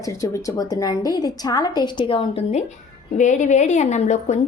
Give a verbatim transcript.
పచ్చడి చూపించబోతున్నా అండి. ఇది చాలా టేస్టీగా ఉంటుంది. వేడి వేడి అన్నంలో కొంచెం